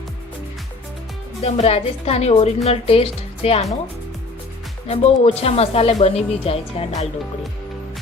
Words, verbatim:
એકદમ Rajasthani original test છે આનો ને બહુ ઓછા મસાલે બની બી જાય છે આ દાલ ઢોકળી.